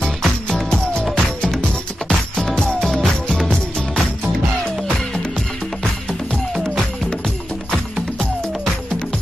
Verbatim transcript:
(no speech)